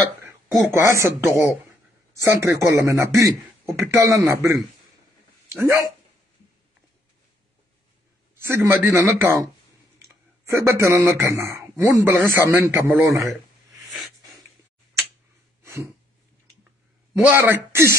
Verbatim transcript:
cour ko asa dogo centre école la mena biri hôpital na na biri nyo sigma dina na tan fe betana na tana mon balaga sa menta malona he mo ara kish